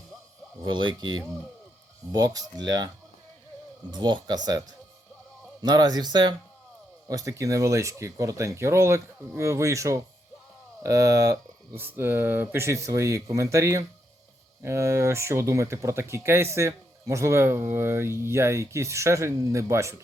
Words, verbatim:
великий бокс для двох касет. Наразі все. Ось такий невеличкий, коротенький ролик вийшов. Пишіть свої коментарі, що ви думаєте про такі кейси. Можливо, я якісь ще не бачу.